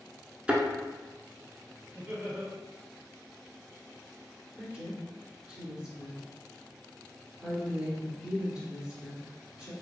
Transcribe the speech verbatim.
Perché ci wisdom. I relate revealed wisdom to